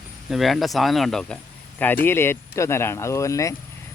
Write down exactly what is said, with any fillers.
വേണ്ട സാധനം കണ്ടോക്കെ കരിയിൽ ഏറ്റവും നല്ലതാണ്. അതുപോലെ തന്നെ